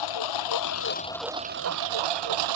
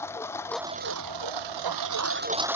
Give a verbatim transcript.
(no speech)